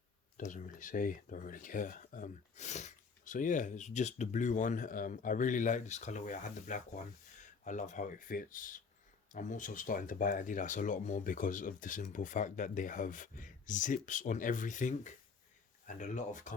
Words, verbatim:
doesn't really say, don't really care. Um, so yeah, it's just the blue one. Um, I really like this colorway. I had the black one. I love how it fits. I'm also starting to buy Adidas a lot more because of the simple fact that they have zips on everything, and a lot of